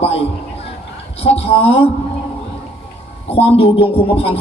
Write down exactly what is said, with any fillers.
ไปคาถาความอยู่ยงคงกระพัน